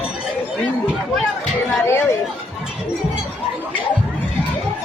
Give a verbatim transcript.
Not really.